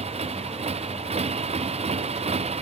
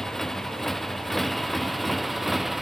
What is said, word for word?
(no speech)